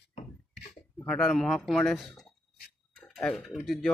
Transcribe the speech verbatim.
ঘাটাল মহকুমার এক ঐতিহ্য